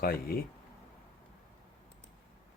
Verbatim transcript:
가까이